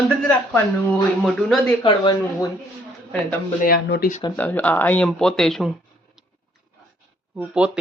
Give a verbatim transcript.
જ રાખવાનું હોય, મોઢું ન દેખાડવાનું હોય. અને તમે બધા આ નોટિસ કરતા હશો, આ આઈ એમ પોતે છું, હું પોતે